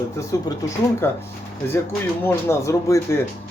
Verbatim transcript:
Це супер тушонка, з якою можна зробити